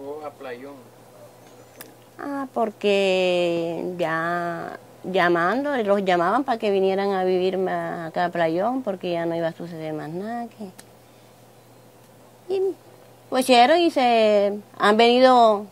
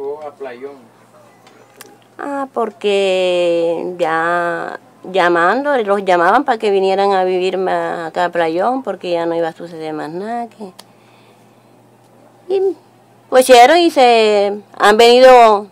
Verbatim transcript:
a Playón? Ah, porque ya llamando, los llamaban para que vinieran a vivir más acá a Playón, porque ya no iba a suceder más nada. Que... Y pusieron y se han venido